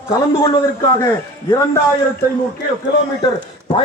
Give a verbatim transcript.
கலந்து கொள்வதற்காக இரண்டாயிரத்தி ஐநூறு கிலோமீட்டர்